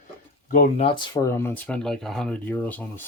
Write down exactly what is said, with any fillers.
go nuts for them and spend like a hundred euros on a